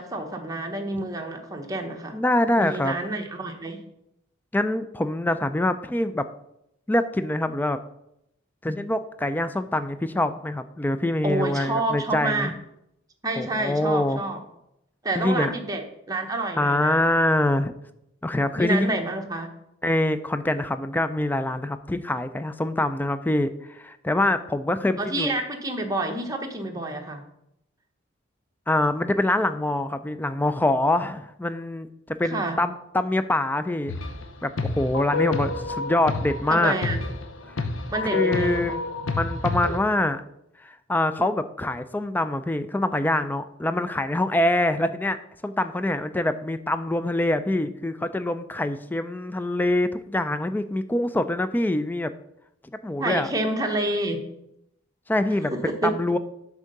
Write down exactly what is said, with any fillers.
สองสามร้านในในเมืองอะขอนแก่นนะคะได้ได้มีครับร้านไหนอร่อยไหมงั้นผมจะถามพี่ว่าพี่แบบเลือกกินไหมครับหรือว่าแบบเช่นพวกไก่ย่างส้มตำเนี่ยพี่ชอบไหมครับหรือพี่มีโอ้เมนูอะไรแบบยชอบในใจไหมชอบมากใช่โอ้ใช่ชอบชอบแต่ต้องร้านจริงๆอ่ะ เด็ดๆร้านอร่อยอ่หน่อยนะาโอเคครับคือจริงมีร้านไหนบ้างคะๆในขอนแก่นนะครับมันก็มีหลายร้านนะครับที่ขายไก่ย่างส้มตำนะครับพี่แต่ว่าผมก็เคยเอาที่กินอยู่แอคไปกินบ่อยๆที่ชอบไปกินบ่อยๆอะค่ะอ่ามันจะเป็นร้านหลังมอครับพี่หลังมอขอมันจะเป็นค่ะตำตำเมียป่าพี่แบบโอ้โหร้านนี้ผมว่าสุดยอดเด็ดมากทำไมอะมันเด็คือดยังไงอะมันประมาณว่าเอ่อเขาแบบขายส้มตำอ่ะพี่ส้มตำไก่ย่างเนาะแล้วมันขายในห้องแอร์แล้วทีเนี้ยส้มตำเขาเนี่ยมันจะแบบมีตำรวมทะเลอ่ะพี่คือเขาจะรวมไข่เค็มทะเลทุกอย่างเลยพี่มีกุ้งสดเลยนะพี่มีแบบแคบหมูด้วไข่ยอ่ะเค็มทะเล ใช่พี่แบบเป็นตำรวม